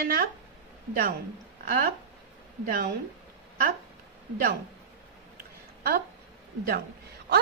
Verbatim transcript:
and up, down, up, down, up, down, up, down.